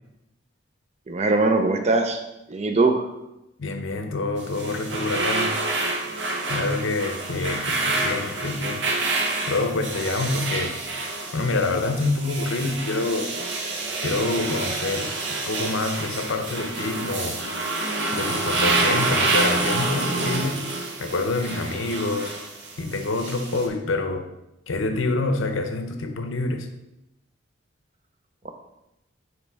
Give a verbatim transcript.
¿Qué más, hermano? ¿Cómo estás? Bien, ¿y tú? Bien, bien, todo, todo correcto por acá. Claro que, que, bien, bien, bien. Bro, pues te llamo porque, bueno, mira, la verdad estoy un poco aburrido y quiero, quiero conocer un poco más de esa parte de ti, como de tus pasatiempos. O sea, yo sí me acuerdo de mis amigos y tengo otros hobbies, pero ¿qué hay de ti, bro? O sea, ¿qué haces en tus tiempos libres?